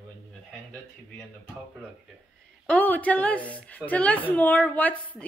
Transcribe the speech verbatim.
When you hang the T V and the power plug here. Oh, tell so us, the, so tell us more. What's